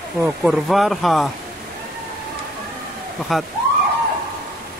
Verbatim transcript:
o kawr var ha pakhat